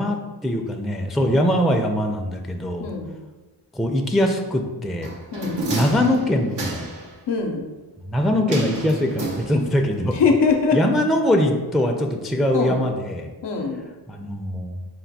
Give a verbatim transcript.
っていうかね、そう山は山なんだけど、うん、こう行きやすくって、うん、長野県、うん、長野県が行きやすいから別なんだけど山登りとはちょっと違う山で、うんうん